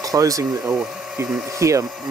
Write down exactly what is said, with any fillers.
closing, or you can hear